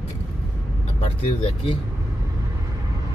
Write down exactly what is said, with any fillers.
A partir de aquí